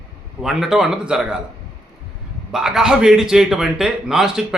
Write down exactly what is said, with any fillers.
వండటం అన్నది జరగాల. బాగా వేడి చేయటం అంటే నాన్ స్టిక్